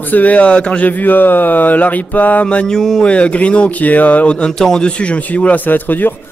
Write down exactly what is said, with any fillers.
Euh, quand j'ai vu euh, Laripa, Magnou et Grino qui est euh, un temps au-dessus, je me suis dit oula ça va être dur.